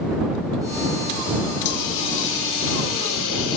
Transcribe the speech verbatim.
(no speech)